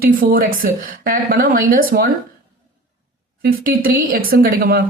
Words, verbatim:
Fifty four X add பண்ணால் minus one fifty three எக்ஸ்ன்னு கிடைக்குமா?